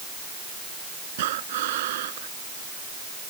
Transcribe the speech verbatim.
(no speech)